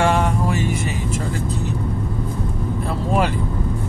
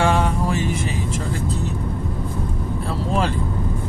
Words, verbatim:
Carro aí, gente, olha aqui, é mole.